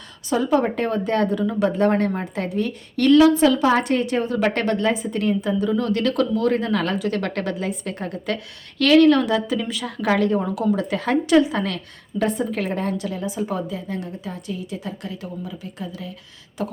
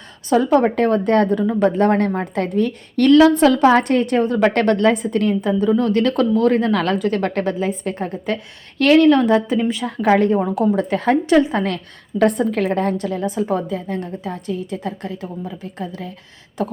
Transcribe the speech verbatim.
ಸ್ವಲ್ಪ ಬಟ್ಟೆ ಒದ್ದೆ ಆದ್ರೂ ಬದಲಾವಣೆ ಮಾಡ್ತಾಯಿದ್ವಿ. ಇಲ್ಲೊಂದು ಸ್ವಲ್ಪ ಆಚೆ ಈಚೆ ಹೋದ್ರೆ ಬಟ್ಟೆ ಬದಲಾಯಿಸ್ತೀನಿ ಅಂತಂದ್ರೂ ದಿನಕ್ಕೊಂದು ಮೂರಿಂದ ನಾಲ್ಕು ಜೊತೆ ಬಟ್ಟೆ ಬದಲಾಯಿಸಬೇಕಾಗತ್ತೆ. ಏನಿಲ್ಲ ಒಂದು ಹತ್ತು ನಿಮಿಷ ಗಾಳಿಗೆ ಒಣ್ಕೊಂಡ್ಬಿಡುತ್ತೆ. ಹಂಚಲ್ ತಾನೇ ಡ್ರೆಸ್ಸನ್ನು ಕೆಳಗಡೆ ಹಂಚಲೆಲ್ಲ ಸ್ವಲ್ಪ ಒದ್ದೆ ಆದಂಗೆ ಆಗುತ್ತೆ. ಆಚೆ ಈಚೆ ತರಕಾರಿ ತೊಗೊಂಬರ್ಬೇಕಾದ್ರೆ ತೊಗೊಂಡು